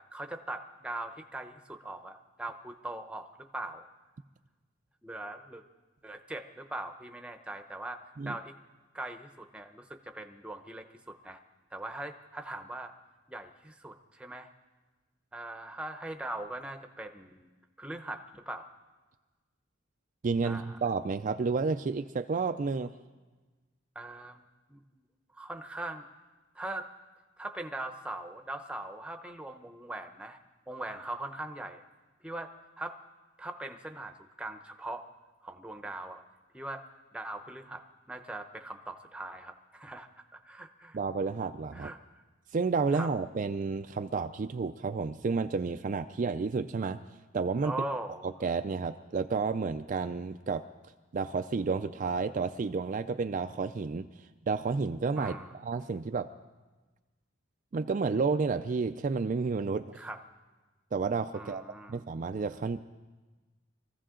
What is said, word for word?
เขาจะตัดดาวที่ไกลที่สุดออกอะดาวพลูโตออกหรือเปล่าเหลือเหลือเหลือเจ็ดหรือเปล่าพี่ไม่แน่ใจแต่ว่าดาวที่ไกลที่สุดเนี่ยรู้สึกจะเป็นดวงที่เล็กที่สุดนะแต่ว่าถ้าถ้าถามว่าใหญ่ที่สุดใช่ไหมอ่าถ้าให้เดาก็น่าจะเป็นพฤหัสหรือเปล่ายืนยันตอบไหมครับหรือว่าจะคิดอีกสักรอบหนึ่งอ่าค่อนข้างถ้าถ้าเป็นดาวเสาร์ดาวเสาร์ถ้าไม่รวมวงแหวนนะวงแหวนเขาค่อนข้างใหญ่พี่ว่าถ้าถ้าเป็นเส้นผ่านศูนย์กลางเฉพาะของดวงดาวอ่ะพี่ว่าดาวพฤหัสน่าจะเป็นคำตอบสุดท้ายครับดาวพฤหัสเหรอครับซึ่งดาวพฤหัสเป็นคำตอบที่ถูกครับผมซึ่งมันจะมีขนาดที่ใหญ่ที่สุดใช่ไหมแต่ว่ามันเป็นดาวแก๊สเนี่ยครับแล้วก็เหมือนกันกับดาวเคราะห์สี่ดวงสุดท้ายแต่ว่าสี่ดวงแรกก็เป็นดาวเคราะห์หินดาวเคราะห์หินก็หมายถึงว่าสิ่งที่แบบมันก็เหมือนโลกนี่แหละพี่แค่มันไม่มีมนุษย์ครับแต่ว่าดาวเคราะห์แก๊สไม่สามารถที่จะขึ้น